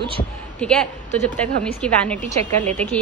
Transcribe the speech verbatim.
कुछ, ठीक है। तो जब तक हम इसकी वैनिटी चेक कर लेते कि